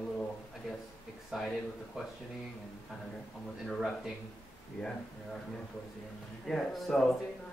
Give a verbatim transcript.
a little, I guess, excited with the questioning and kind of almost interrupting. Yeah. Yeah. Yeah. So.